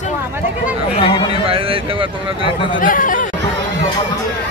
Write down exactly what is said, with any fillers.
বাইরে যাইতে তোমরা